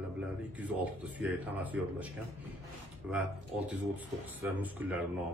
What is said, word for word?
ikki yuz olti ta suyak tanasi yodlashgan va olti yuz o'ttiz to'qqiz ta muskullar nomi